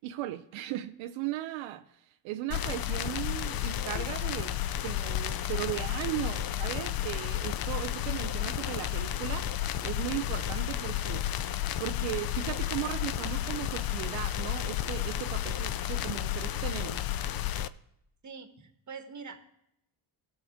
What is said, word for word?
Híjole, es una, es una presión y carga de, como- pero de años, ¿sabes? Eh, esto, esto que mencionas sobre la película es muy importante porque, porque fíjate cómo reflejamos como sociedad, ¿no? Este, este papel que, que como mujeres tenemos. Sí, pues mira.